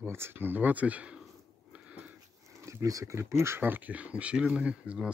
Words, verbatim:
двадцать на двадцать. Теплица крепыш, арки усиленные из двадцати